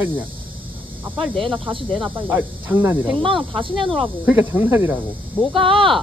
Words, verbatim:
아니야. 아 빨리 내놔. 다시 내놔 빨리. 아 장난이라고. 백만 원 다시 내놓으라고. 그러니까 장난이라고. 뭐가?